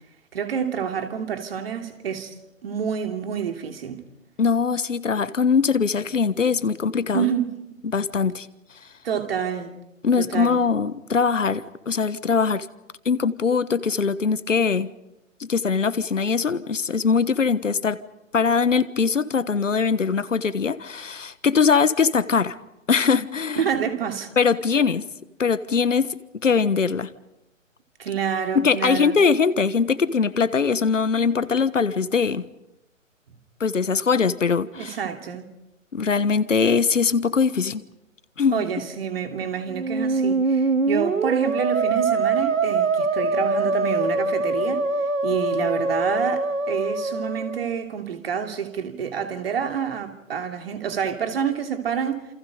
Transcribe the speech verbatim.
Creo que trabajar con personas es muy, muy difícil. No, sí, trabajar con servicio al cliente es muy complicado, Ujú. bastante. Total, No es total. como trabajar, o sea, el trabajar en cómputo, que solo tienes que, que estar en la oficina y eso es, es muy diferente a estar parada en el piso tratando de vender una joyería que tú sabes que está cara, De paso. pero tienes, pero tienes que venderla. Claro, Que hay claro. gente de gente, hay gente que tiene plata y eso no, no le importan los valores de, pues de esas joyas, pero Exacto. realmente sí es un poco difícil. Oye, sí, me, me imagino que es así. Yo, por ejemplo, en los fines de semana, eh, que estoy trabajando también en una cafetería y la verdad es sumamente complicado. Si es que eh, atender a, a- a la gente, o sea, hay personas que se paran